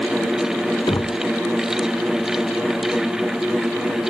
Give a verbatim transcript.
(no speech)